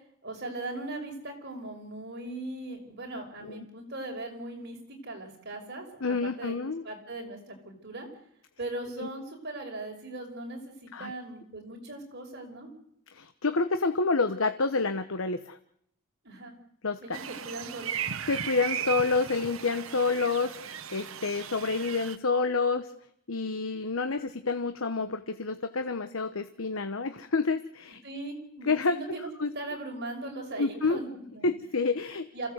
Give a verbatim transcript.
O sea, le dan una vista como muy, bueno, a mi punto de ver, muy mística a las casas, aparte de que es Ujú. parte de nuestra cultura, pero Sí. son superagradecidos, no Ay. necesitan, pues, muchas cosas, ¿no? Yo creo que son como los gatos de la naturaleza. Ajá, Los ellos gatos. se cuidan solos. Se cuidan solos, se limpian solos, este, sobreviven solos y no necesitan mucho amor, porque si los tocas demasiado te espinan, ¿no? Entonces, Sí, creo sí, no que tienes que estar justo abrumándolos ahí Ujú. con Sí. y a